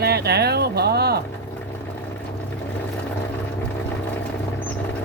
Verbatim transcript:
แจ๋วพอ